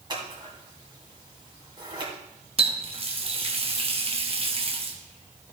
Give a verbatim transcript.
(no speech)